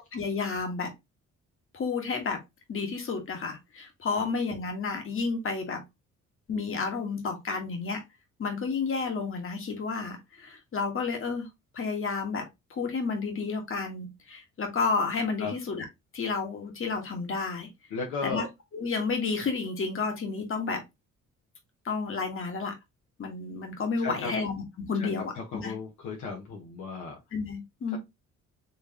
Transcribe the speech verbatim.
พยายามแบบพูดให้แบบดีที่สุดอะค่ะ เพราะไม่อย่างงั้นน่ะ ยิ่งไปแบบมีอารมณ์ต่อกัน อย่างเงี้ย มันก็ยิ่งแย่ลงอะนะคิดว่า เราก็เลย เออ พยายามแบบพูดให้มันดี ๆ แล้วกัน แล้วก็ให้มันดคีที่รับ สุดอะที่เรา ที่เราทำได้ แล้วกแ็ ต่ถ้าเขายังไม่ดีขึ้นอีกจริง ๆ ก็ทีนี้ต้องแบบ ต้องรายงานแล้วล่ะ มัน มันก็ไม่ใชไ่หวครัใบ ห้เรามาทำคนใช่ครเดียวับ อะ เขา เขา นะ เขาเคยถามผมว่า เป็นไง? อืถ้า ม